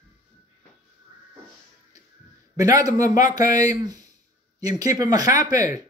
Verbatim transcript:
Ben Adam l'makayim, Yom Kippur mechaper.